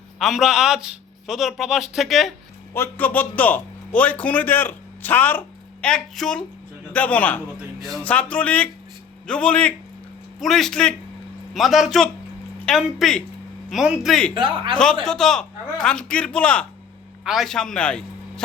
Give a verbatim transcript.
আমরা আজ সদর প্রবাস থেকে ঐক্যবদ্ধ, ওই খুনিদের ছাড় এক চুল দেব না। ছাত্রলীগ, যুবলীগ, পুলিশ লীগ, মাদারচুত, এমপি, মন্ত্রী, সব যত খানকির পোলা আয় সামনে আয়।